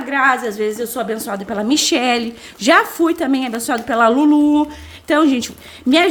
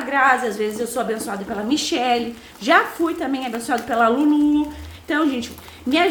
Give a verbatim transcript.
Grazi, às vezes eu sou abençoada pela Michelle, já fui também abençoada pela Lulu. Então, gente, me